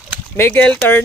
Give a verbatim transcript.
Miguel, turn.